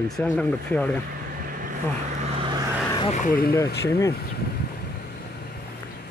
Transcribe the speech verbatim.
相当的漂亮啊！阿苦林的前面